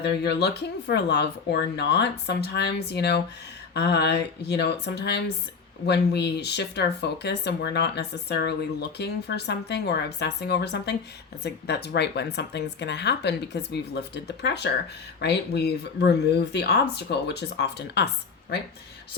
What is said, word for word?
Whether you're looking for love or not, sometimes, you know, uh, you know, sometimes when we shift our focus and we're not necessarily looking for something or obsessing over something, that's a, that's right when something's going to happen, because we've lifted the pressure, right? We've removed the obstacle, which is often us, right? So